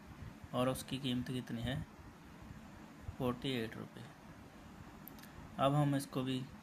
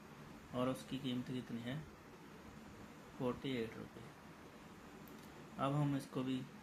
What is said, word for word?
और उसकी कीमत कितनी है फोर्टी एट रुपये। अब हम इसको भी